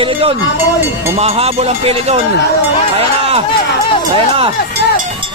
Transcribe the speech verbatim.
Pili doon. Humahabol ang pili doon. Kaya na. Kaya na.